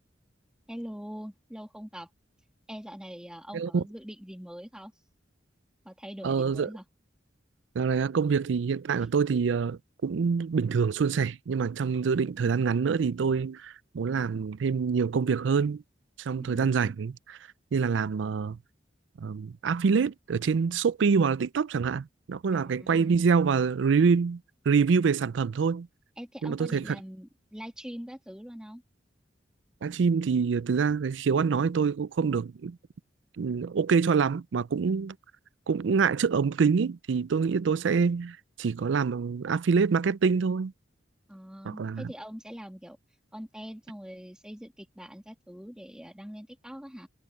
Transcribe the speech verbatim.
Hello, lâu không gặp. Ê, dạo này à, ông có Hello. dự định gì mới không? Có thay đổi gì Ờ, giờ, mới không? dạo này công việc thì hiện tại của tôi thì ờ, cũng bình thường suôn sẻ, nhưng mà trong dự định thời gian ngắn nữa thì tôi muốn làm thêm nhiều công việc hơn trong thời gian rảnh, như là làm ờ, ờ, affiliate ở trên Shopee hoặc là TikTok chẳng hạn. Nó cũng là cái quay Ừm, video và review review về sản phẩm thôi. Ê, thế Nhưng ông mà có tôi thấy định khá làm livestream các thứ luôn không? livestream thì thực ra cái khiếu ăn nói tôi cũng không được ừ, ok cho lắm, mà cũng cũng ngại trước ống kính ý. Thì tôi nghĩ tôi sẽ chỉ có làm affiliate marketing thôi, Ờ, hoặc Thế là thì ông sẽ làm kiểu content xong rồi xây dựng kịch bản các thứ để à, đăng lên TikTok á hả?